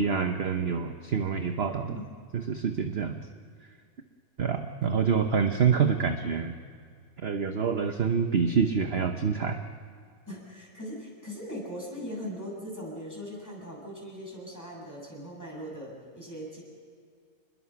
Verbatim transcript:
议案跟有新闻媒体报道的真实事件这样子，对啊，然后就很深刻的感觉，呃，有时候人生比戏剧还要精彩。可是可是美国是不是也很多这种，比如说去探讨过去一些凶杀案的前后脉络的一些